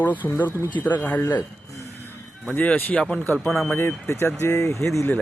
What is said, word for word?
एवढं सुंदर तुम्ही चित्र काढलं आहे, म्हणजे अशी आपण कल्पना, म्हणजे त्याच्यात जे हे दिलेलं आहे